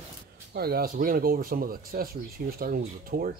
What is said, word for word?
Alright guys, so we're going to go over some of the accessories here, starting with the torch.